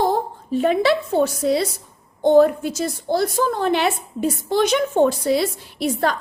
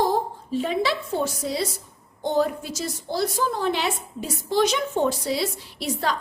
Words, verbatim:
So, London forces, or which is also known as dispersion forces, is the